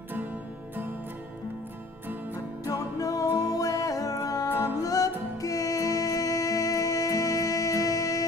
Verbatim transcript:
I don't know where I'm looking.